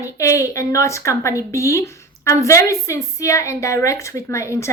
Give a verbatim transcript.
A and not company B. I'm very sincere and direct with my interview.